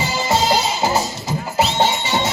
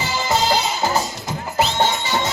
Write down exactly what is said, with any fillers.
(no speech)